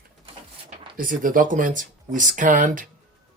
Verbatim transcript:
This is the document we scanned